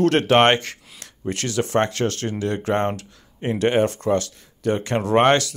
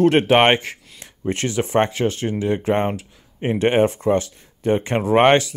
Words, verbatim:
to the dike, which is the fractures in the ground in the earth crust. They can rise